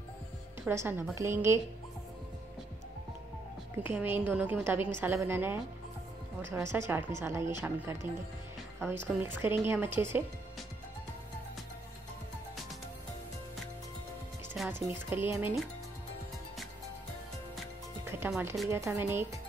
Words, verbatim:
थोड़ा सा नमक लेंगे क्योंकि हमें इन दोनों के मुताबिक मसाला बनाना है, और थोड़ा सा चाट मसाला ये शामिल कर देंगे। अब इसको मिक्स करेंगे हम अच्छे से, इस तरह से मिक्स कर लिया मैंने। खट्टा माल्टा लिया था मैंने एक,